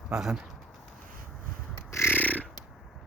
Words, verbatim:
Bakın.